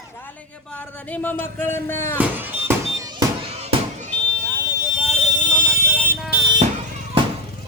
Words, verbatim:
ಶಾಲೆಗೆ ಬಾರದ ನಿಮ್ಮ ಮಕ್ಕಳನ್ನ